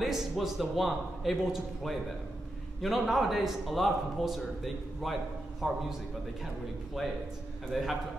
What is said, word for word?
This was the one able to play them. You know, nowadays, a lot of composers, they write hard music, but they can't really play it. And they have to